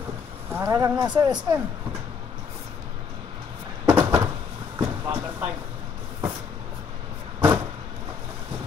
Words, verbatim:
Para lang nasa S M. Bagal time.